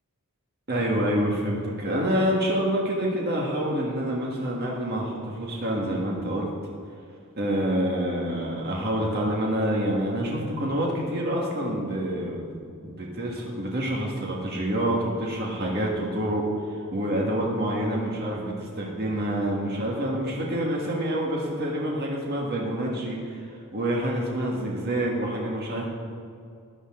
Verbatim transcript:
ايوه ايوه فهمتك. انا ان شاء الله كده كده هحاول ان انا مثلا قبل ما احط فلوس فعلا زي ما انت قلت، آه، احاول اتعلم. انا يعني انا شفت قنوات كتير اصلا ب... بتس... بتشرح استراتيجيات وبتشرح حاجات وطرق وادوات معينه مش عارف بتستخدمها، مش عارف انا مش فاكر الاسامي قوي، بس تقريبا حاجه اسمها فيبوناتشي وحاجه اسمها الزجزاج وحاجه مش عارف.